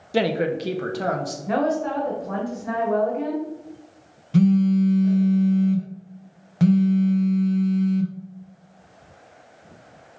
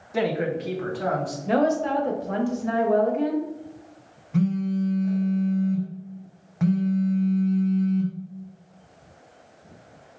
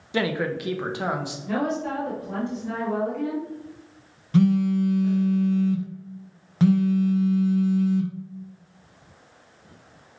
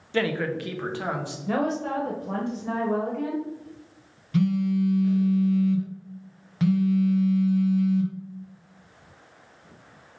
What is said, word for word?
Jenny couldn't keep her tongue. Knowest thou that Blunt is nigh well again?